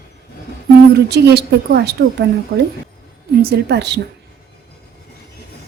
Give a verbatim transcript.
ನಿಮಗೆ ರುಚಿಗೆ ಎಷ್ಟು ಬೇಕೋ ಅಷ್ಟು ಉಪ್ಪನ್ನು ಹಾಕ್ಕೊಳ್ಳಿ. ಒಂದು ಸ್ವಲ್ಪ ಅರಿಶಿನ,